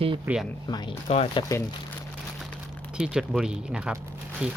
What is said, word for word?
ที่เปลี่ยนใหม่ก็จะเป็นที่จุดบุหรี่นะครับที่